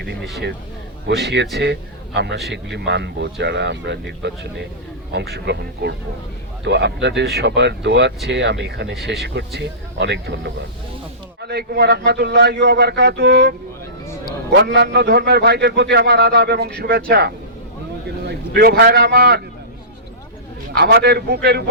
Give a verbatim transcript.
বিধিনিষেধ বসিয়েছে, আমরা সেগুলি মানব যারা আমরা নির্বাচনে অংশগ্রহণ করব। তো আপনাদের সবার দোয়া চেয়ে আমি এখানে শেষ করছি। অনেক ধন্যবাদ। আলাইকুম ওয়া রাহমাতুল্লাহি ওয়া বারাকাতুহু। অন্যান্য ধর্মের ভাইদের প্রতি আমার আদাব এবং শুভেচ্ছা। প্রিয় ভাইরা আমার, আমাদের বুকের